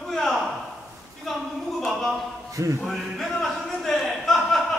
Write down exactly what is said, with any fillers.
누구야? 이거 한번 먹어봐봐. 얼마나 맛있는데.